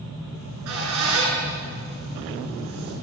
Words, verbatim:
(no speech)